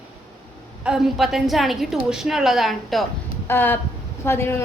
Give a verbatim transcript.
മുപ്പത്തഞ്ചാണെങ്കിൽ ട്യൂഷനുള്ളതാണ് കേട്ടോ. പതിനൊന്ന്